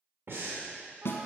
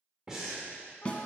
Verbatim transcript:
(no speech)